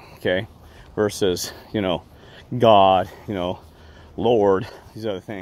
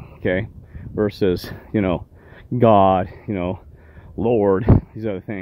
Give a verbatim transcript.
okay, versus, you know, God, you know, Lord, these other things.